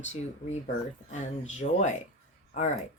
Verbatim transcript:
to rebirth and joy. All right,